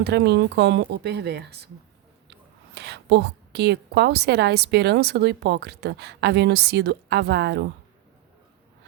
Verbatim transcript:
contra mim como o perverso. Porque qual será a esperança do hipócrita, havendo sido avaro?